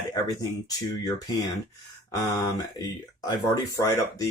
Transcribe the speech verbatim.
everything to your pan. Um, I've already fried up the